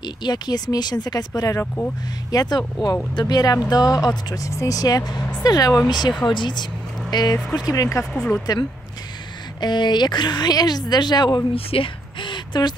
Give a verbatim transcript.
jaki jest miesiąc, jaka jest pora roku, ja to wow, dobieram do odczuć. W sensie zdarzało mi się chodzić yy, w krótkim rękawku w lutym. Yy, jak również zdarzało mi się, to już